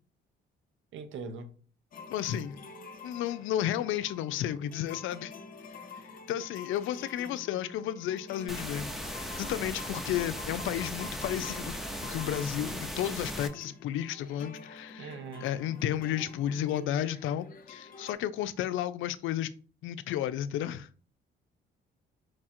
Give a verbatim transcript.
Entendo. Então, assim, não, não, realmente não sei o que dizer, sabe? Então, assim, eu vou ser que nem você, eu acho que eu vou dizer Estados Unidos mesmo. Exatamente porque é um país muito parecido com o Brasil, em todos os aspectos políticos, econômicos, uhum. é, em termos de, tipo, desigualdade e tal. Só que eu considero lá algumas coisas muito piores, entendeu?